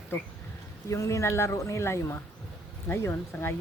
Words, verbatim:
to. Yung nilalaro nila yung mga ngayon, sa ngayon